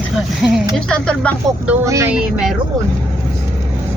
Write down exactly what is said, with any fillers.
Yung Santol Bangkok doon ay meron.